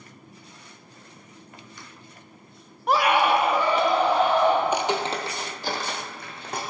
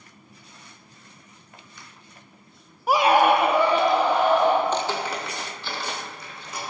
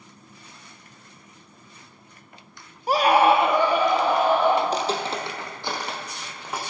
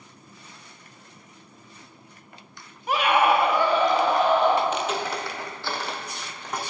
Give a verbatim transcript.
(no speech)